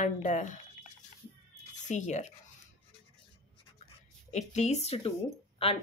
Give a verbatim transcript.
and uh, see here, it leads to, and